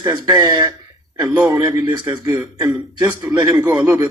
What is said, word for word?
that's bad and low on every list that's good. And just to let him go a little bit